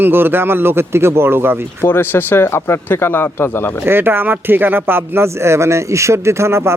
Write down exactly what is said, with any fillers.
গরুতে আমার লোকের থেকে বড় গাভী। পরে শেষে আপনার ঠিকানাটা জানাবেন। এটা আমার ঠিকানা পাবনা, মানে ঈশ্বরদী থানা।